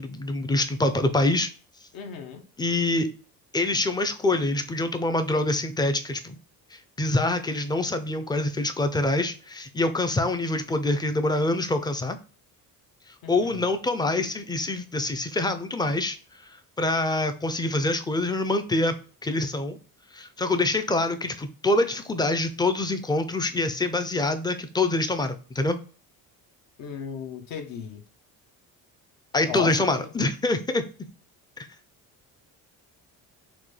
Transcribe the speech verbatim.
do, do, do, do país. Uhum. E eles tinham uma escolha. Eles podiam tomar uma droga sintética, tipo, bizarra, que eles não sabiam quais efeitos colaterais, e alcançar um nível de poder que eles demoram anos para alcançar. Uhum. Ou não tomar e, se, e se, assim, se ferrar muito mais para conseguir fazer as coisas e manter a que eles são. Só que eu deixei claro que, tipo, toda a dificuldade de todos os encontros ia ser baseada que todos eles tomaram, entendeu? Hum, entendi. Aí Nossa. todos eles tomaram.